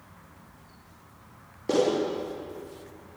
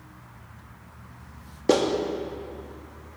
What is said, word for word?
(no speech)